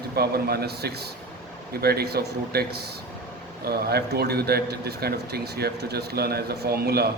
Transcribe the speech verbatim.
to the power minus six quadratics of root x. Uh, I have told you that this kind of things you have to just learn as a formula